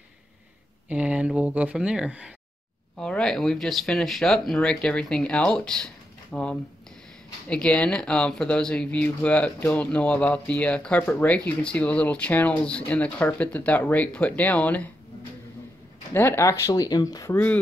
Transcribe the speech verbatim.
and we'll go from there. Alright, and we've just finished up and raked everything out. Um, again, um, for those of you who don't know about the uh, carpet rake, you can see the little channels in the carpet that that rake put down. That actually improves